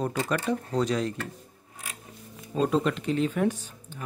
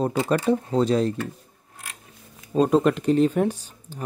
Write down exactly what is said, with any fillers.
Auto cut हो जाएगी। Auto cut के लिए फ्रेंड्स